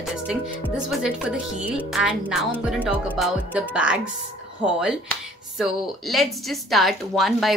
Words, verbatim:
suggesting. This was it for the heel, and now I'm going to talk about the bags haul. So let's just start one by